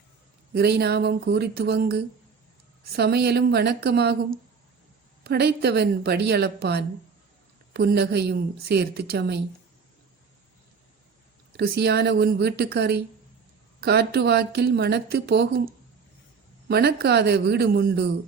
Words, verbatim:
இறைநாமம் கூறி துவங்கு, சமையலும் வணக்கமாகும். படைத்தவன் படியளப்பான், புன்னகையும் சேர்த்து சமை. ருசியான உன் வீட்டுக்கறி காற்று வாக்கில் மணத்து போகும். மணக்காத வீடுமுண்டு